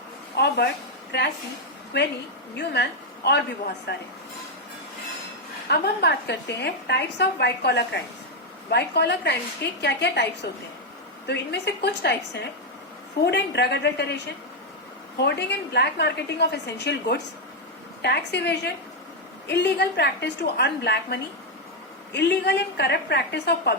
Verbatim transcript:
ऑबर्ट, Tracy, क्वेनी, Newman और भी बहुत सारे। अब हम बात करते हैं types of white collar crimes. White collar crimes के क्या क्या टाइप्स होते हैं? तो इनमें से कुछ टाइप्स हैं food and drug adulteration, hoarding and black marketing of essential goods, tax evasion, illegal practice to earn black money, illegal and corrupt practice of public